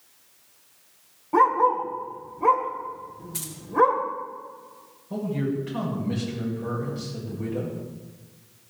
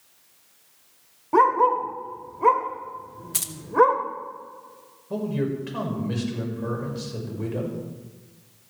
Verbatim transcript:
"Hold your tongue, Mister Impertinence," said the widow.